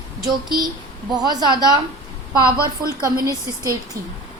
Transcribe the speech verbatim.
जो कि बहुत ज़्यादा पावरफुल कम्युनिस्ट स्टेट थी।